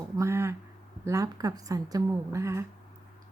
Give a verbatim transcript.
มารับกับสันจมูกนะคะ